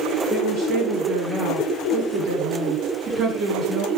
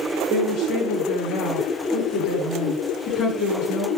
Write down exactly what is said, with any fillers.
They were staying there now with the dead home because there was no